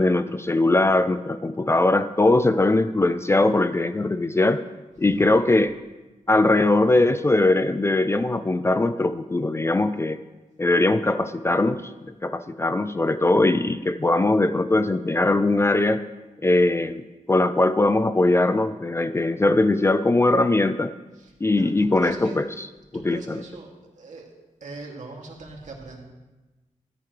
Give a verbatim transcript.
de nuestro celular, nuestras computadoras, todo se está viendo influenciado por la inteligencia artificial y creo que alrededor de eso deber- deberíamos apuntar nuestro futuro. Digamos que eh, deberíamos capacitarnos, capacitarnos sobre todo y, y que podamos de pronto desempeñar algún área eh, con la cual podamos apoyarnos de la inteligencia artificial como herramienta y, y con esto pues utilizarlo. Eso eh, eh, lo vamos a tener que aprender.